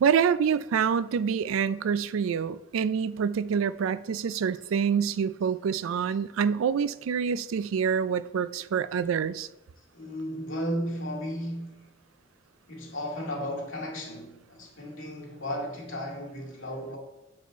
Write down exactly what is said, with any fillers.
What have you found to be anchors for you? Any particular practices or things you focus on? I'm always curious to hear what works for others. Mm, Well, for me, it's often about connection, uh, spending quality time with loved ones,